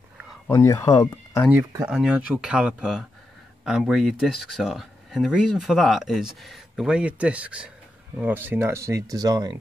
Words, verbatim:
on your hub and your, and your actual caliper and where your discs are. And the reason for that is the way your discs are obviously naturally designed